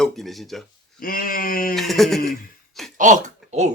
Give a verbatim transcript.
웃기네 진짜. 음. 아, 어